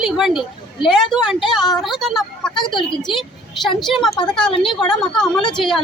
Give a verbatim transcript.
ఇవ్వండి, లేదు అంటే ఆ అర్హత పక్కకు తొలగించి సంక్షేమ పథకాలన్నీ కూడా మాకు అమలు చేయాలి.